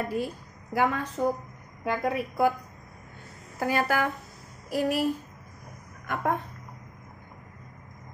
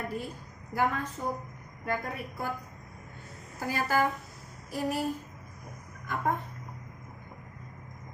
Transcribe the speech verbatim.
lagi nggak masuk, nggak ke record. Ternyata ini apa